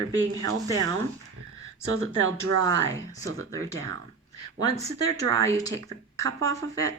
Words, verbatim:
They're being held down so that they'll dry, so that they're down. Once they're dry, you take the cup off of it